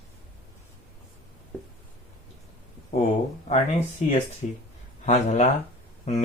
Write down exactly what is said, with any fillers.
ओ आणि C S three हा झाला